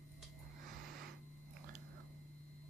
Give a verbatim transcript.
(no speech)